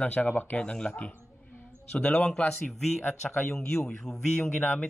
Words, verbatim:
lang siya kabakyard ang laki. So dalawang klase, V at saka yung U. So V yung ginamit